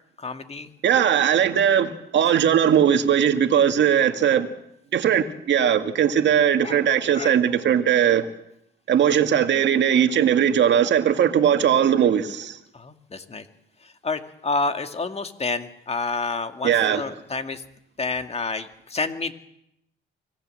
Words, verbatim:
comedy? Yeah, I like the all genre movies, but just because uh, it's a different. Yeah, we can see the different actions and the different uh, emotions are there in uh, each and every genre. So I prefer to watch all the movies. Oh, that's nice. All right, uh, it's almost ten. Uh, once Yeah, the time is ten, uh, send me